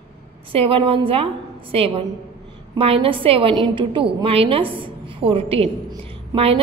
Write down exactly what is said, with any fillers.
सेवन one जा सेवन, minus सेवन into two minus fourteen, minus